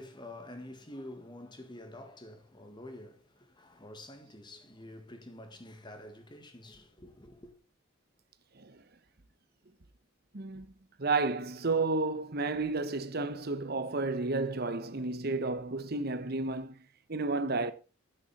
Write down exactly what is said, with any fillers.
If, uh, and if you want to be a doctor or lawyer or scientist, you pretty much need that educations. Right, so maybe the system should offer real choice instead of pushing everyone in one direction.